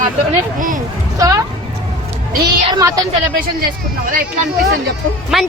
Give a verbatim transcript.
So ఈ year మాత్రం celebration చేసుకుంటున్నాం కదా, ఎట్లా అనిపిస్తుంది చెప్పు?